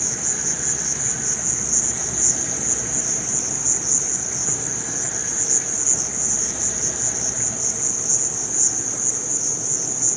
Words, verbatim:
(no speech)